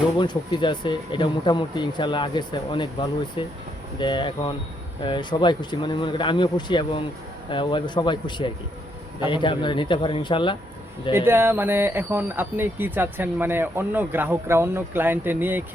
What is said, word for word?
যৌবন শক্তি আছে এটা মোটামুটি ইনশাল্লাহ আগের চেয়ে অনেক ভালো হয়েছে, যে এখন সবাই খুশি, মানে মনে করি আমিও খুশি এবং ওয়াইফ সবাই খুশি আর কি। এটা আপনারা নিতে পারেন ইনশাল্লাহ। এটা মানে এখন আপনি কি চাচ্ছেন, মানে অন্য গ্রাহকরা অন্য ক্লায়েন্টে নিয়ে